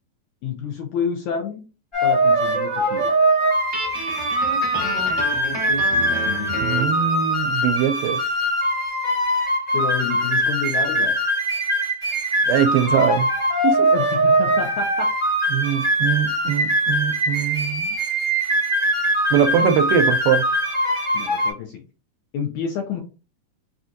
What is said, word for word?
Incluso puede usarme para conseguir lo que quiera. Mm, billetes. Pero billetes es con B larga. Ay, quién sabe. ¿Me lo puedes repetir, por favor? No, creo que sí. Empieza con